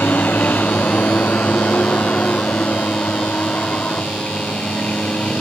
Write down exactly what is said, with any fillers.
(no speech)